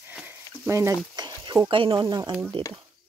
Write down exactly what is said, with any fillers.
may naghukay noon ng ano dito.